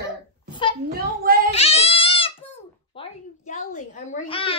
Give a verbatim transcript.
No way. Why are you yelling? I'm right here.